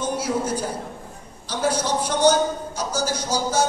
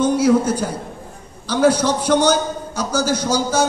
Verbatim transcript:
সঙ্গী হতে চাই। আমরা সব সময় আপনাদের সন্তান